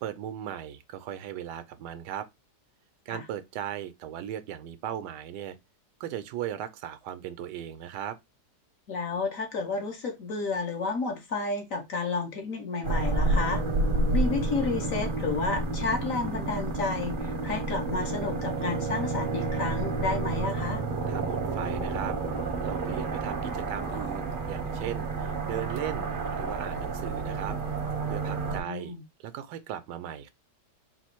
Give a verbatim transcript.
เปิดมุมใหม่ก็ค่อยให้เวลากับมันครับการค่ะเปิดใจแต่ว่าเลือกอย่างมีเป้าหมายเนี่ยก็จะช่วยรักษาความเป็นตัวเองนะครับ แล้วถ้าเกิดว่ารู้สึกเบื่อหรือว่าหมดไฟกับการลองเทคนิคใหม่ๆล่ะคะมีวิธีรีเซ็ตหรือว่าชาร์จแรงบันดาลใจให้กลับมาสนุกกับงานสร้างสรรค์อีกครั้งได้ไหมอะคะถ้าหมดไฟนะครับลองเปลี่ยนไปทำกิจกรรมอื่นอย่างเช่นเดินเล่นหรือว่าอ่านหนังสือนะครับเพื่อพักใจอืมแล้วก็ค่อยกลับมาใหม่